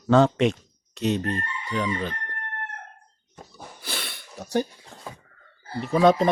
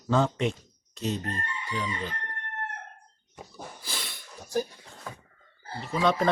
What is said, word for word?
Napik K B three hundred. That's it. Hindi ko na pinag